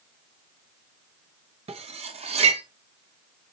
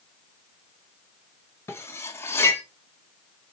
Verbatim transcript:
(no speech)